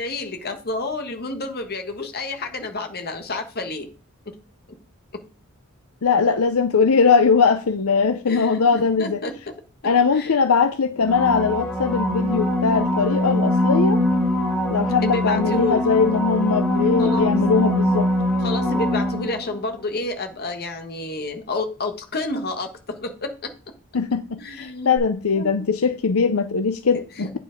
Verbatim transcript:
زي لك اصل هو اليومين دول ما بيعجبوش اي حاجه انا بعملها، مش عارفه ليه. لا لا، لازم تقولي رأيه بقى في ال- في الموضوع ده بالذات. انا ممكن ابعت لك كمان على الواتساب الفيديو بتاع الطريقة الأصلية لو حابة تعمليها زي بيبعتيهولي. ما هما بي- خلاص بيعملوها بالظبط. خلاص بيبعتيهولي عشان برضو ايه ابقى يعني أ- اتقنها اكتر. لا، ده انت ده انت شيف كبير، ما تقوليش كده.